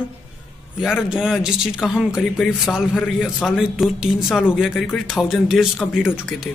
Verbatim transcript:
यार जिस चीज का हम करीब करीब साल भर या साल नहीं दो तीन साल हो गया, करीब करीब थाउजेंड डेज कंप्लीट हो चुके थे।